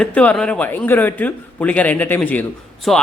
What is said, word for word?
എടുത്ത് പറഞ്ഞവരെ ഭയങ്കരമായിട്ട് പുള്ളിക്കാരൻ എൻ്റർടൈൻ ചെയ്തു. സോ